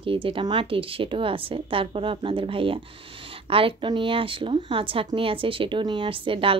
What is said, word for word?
কি যেটা মাটির সেটাও আছে, তারপরেও আপনাদের ভাইয়া আরেকটা নিয়ে আসলো। আর ছাকনি আছে সেটাও নিয়ে আসছে। ডাল